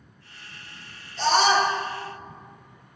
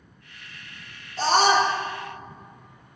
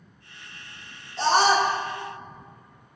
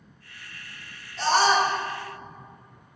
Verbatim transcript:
Ah!